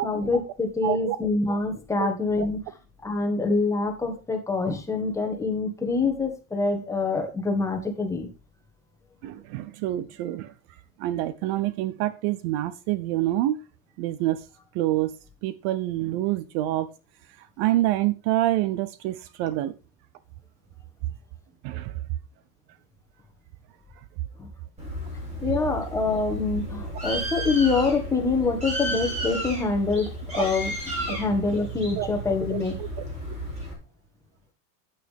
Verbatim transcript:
Crowded cities, mass gathering, and lack of precaution can increase the spread uh, dramatically. True, true. And the economic impact is massive, you know. Business close, people lose jobs, and the entire industry struggle. Yeah, um, uh, so in your opinion, what is the best way to handle uh, handle a future pandemic?